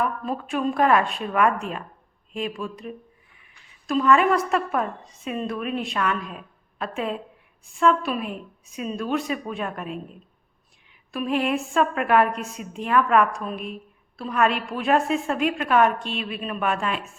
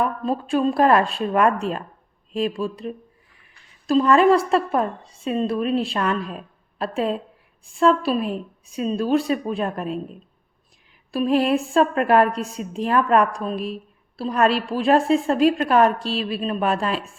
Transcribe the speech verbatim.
मुख चूमकर आशीर्वाद दिया, हे पुत्र, तुम्हारे मस्तक पर सिंदूरी निशान है, अतः सब तुम्हें सिंदूर से पूजा करेंगे। तुम्हें सब प्रकार की सिद्धियां प्राप्त होंगी। तुम्हारी पूजा से सभी प्रकार की विघ्न बाधाएं